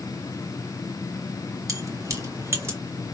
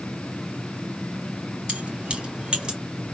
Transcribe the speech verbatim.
(no speech)